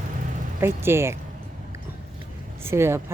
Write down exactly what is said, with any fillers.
ไปแจกเสื้อผ้า